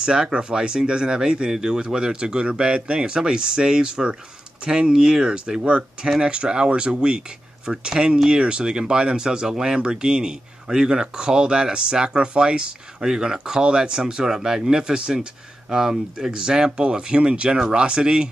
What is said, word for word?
sacrificing doesn't have anything to do with whether it's a good or bad thing. If somebody saves for ten years, they work ten extra hours a week for ten years so they can buy themselves a Lamborghini, are you going to call that a sacrifice? Are you going to call that some sort of magnificent um, example of human generosity?